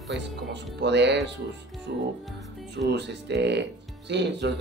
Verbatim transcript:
pues como su poder, sus, su, sus, este, sí, sus,